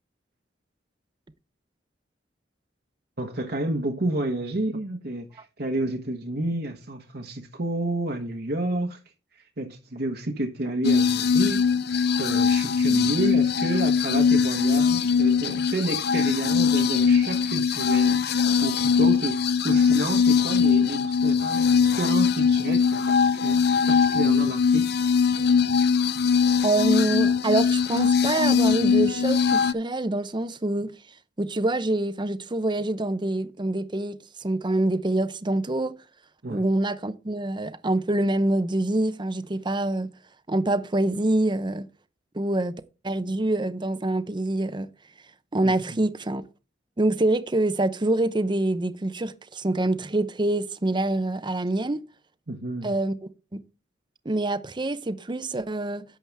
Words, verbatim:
Donc, tu as quand même beaucoup voyagé, hein. Tu es, allé aux États-Unis, à San Francisco, à New York. Là, tu disais aussi que tu es allé à Zurich. Euh, je suis curieux, est-ce que à travers tes voyages, tu as fait l'expérience d'un choc culturel ou plutôt, ou sinon, c'est quoi les, les différentes différences culturelles qui t'ont particulièrement marqué? Euh, alors, je pense pas avoir eu de choc culturel dans le sens où, où tu vois, j'ai, enfin, j'ai toujours voyagé dans des, dans des pays qui sont quand même des pays occidentaux, où Ouais. on a quand même euh, un peu le même mode de vie. Enfin, j'étais pas euh, en Papouasie euh, ou euh, perdue euh, dans un pays euh, en Afrique. Enfin, donc c'est vrai que ça a toujours été des, des cultures qui sont quand même très très similaires euh, à la mienne. Mhm. Euh, mais après, c'est plus euh,